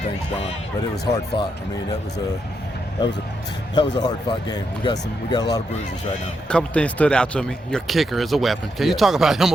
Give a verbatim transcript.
things done, but it was hard fought. I mean, that was a that was a that was a hard fought game. We got some we got a lot of bruises right now. A couple things stood out to me. Your kicker is a weapon. Can yes. you talk about him